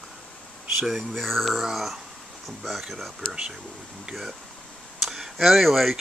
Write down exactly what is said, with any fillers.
sitting there. Uh, I'll back it up here and see what we can get. Anyway,